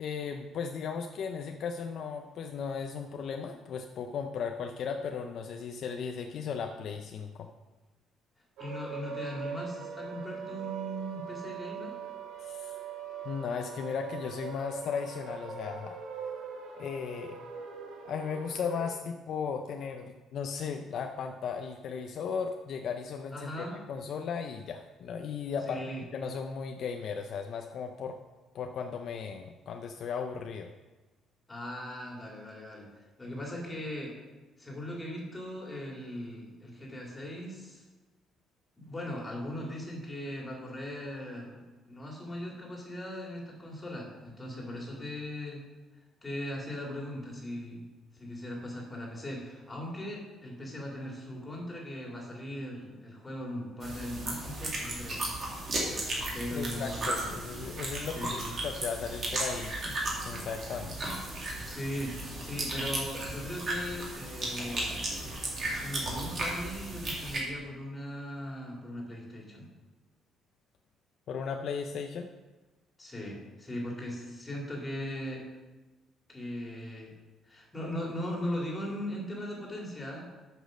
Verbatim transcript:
Eh, pues digamos que en ese caso no, pues no es un problema, pues puedo comprar cualquiera, pero no sé si Series X o la Play cinco. ¿Y no, y no te animas a comprarte un P C gamer? No, es que mira que yo soy más tradicional, o sea, eh, a mí me gusta más tipo tener, no sé, la pantalla, el televisor, llegar y solo encender la Ajá, consola y ya, ¿no? Y aparte yo no sí. soy muy gamer, o sea, es más como por, por cuando me, cuando estoy aburrido. Ah, dale, dale, dale. Lo que pasa es que, según lo que he visto, el, el G T A seis, bueno, algunos dicen que va a correr no a su mayor capacidad en estas consolas. Entonces, por eso te, te hacía la pregunta si, si quisieras pasar para P C. Aunque el P C va a tener su contra, que va a salir el juego en un par de años más, yo creo. Exacto, Pero, eso es, eso es lo que yo he sí. visto, que va a salir por ahí, quién sabe cuándo. Sí, sí, pero yo creo que eh, si me preguntas a mí, yo me inclinaría por una, por una PlayStation. ¿Por una PlayStation? Sí, sí, porque siento que, que no, no, no, no lo digo en, en temas de potencia,